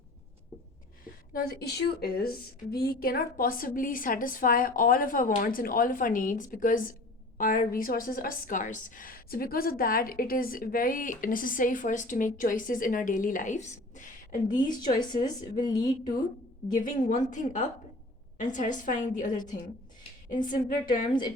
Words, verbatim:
Now, the issue is we cannot possibly satisfy all of our wants and all of our needs because our resources are scarce. So because of that, it is very necessary for us to make choices in our daily lives. And these choices will lead to giving one thing up and satisfying the other thing. In simpler terms, it